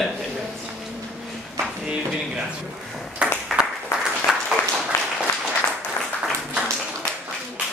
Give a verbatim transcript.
E vi ringrazio.